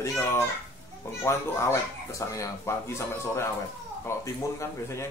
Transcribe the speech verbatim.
Jadi kalau bengkoang itu awet kesannya, pagi sampai sore awet. Kalau timun kan biasanya